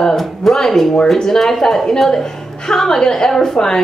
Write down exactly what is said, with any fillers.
uh, rhyming words, and I thought, you know, that, how am I going to ever find